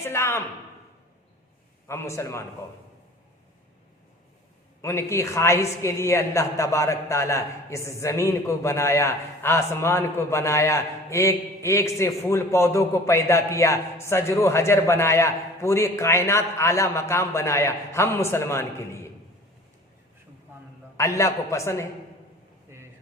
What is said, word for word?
इस्लाम हम मुसलमान कौम, उनकी ख्वाहिश के लिए अल्लाह तबारक ताला इस ज़मीन को बनाया, आसमान को बनाया, एक एक से फूल पौधों को पैदा किया, सजरो हजर बनाया, पूरी कायनात आला मकाम बनाया हम मुसलमान के लिए। अल्लाह को पसंद है